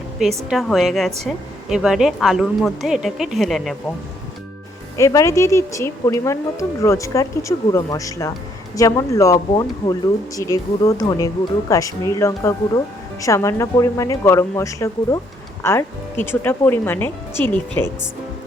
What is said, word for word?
পেস্টটা হয়ে গেছে। এবারে আলুর মধ্যে এটাকে ঢেলে নেব। এবারে দিয়ে দিচ্ছি পরিমাণ মতন রোজকার কিছু গুঁড়ো মশলা, যেমন লবণ, হলুদ, জিরে গুঁড়ো, ধনে গুঁড়ো, কাশ্মীরি লঙ্কা গুঁড়ো, সামান্য পরিমাণে গরম মশলা গুঁড়ো আর কিছুটা পরিমাণে চিলি ফ্লেক্স।